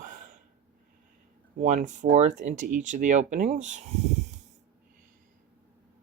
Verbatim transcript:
one fourth into each of the openings.